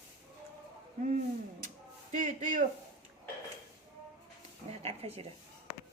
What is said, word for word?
Hmm. Do you, do you? Ja, tak for det.